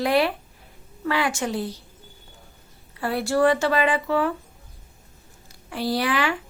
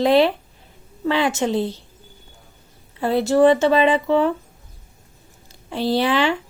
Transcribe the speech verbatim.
એટલે માછલી। હવે જુઓ તો બાળકો, અહીંયા